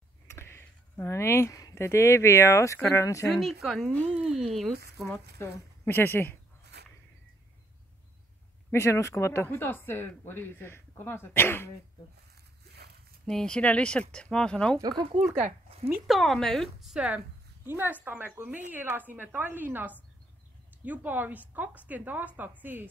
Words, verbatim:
no nii, The Deevi ja Oskar on siin. See on ikka nii uskumatu. Mis asi? Mis on uskumatu? Kuidas see oli see kanased veetud? Nii, sina lihtsalt maas on auk. Aga kuulge, mida me üldse imestame, kui meie elasime Tallinnas juba vist kakskümmend aastat sees